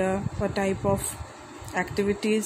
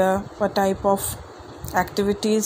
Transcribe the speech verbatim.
uh, what type of activities